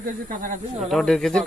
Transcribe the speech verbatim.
দেড় কেজি কাছাকাছি। এটাও দেড় কেজি